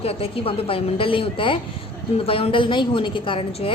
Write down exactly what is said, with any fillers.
क्या होता है कि वहाँ पे वायुमंडल नहीं होता है, वायुमंडल नहीं होने के कारण जो है